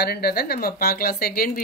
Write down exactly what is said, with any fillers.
அப்படின்றத நம்ம பார்க்கலாம். செகண்ட்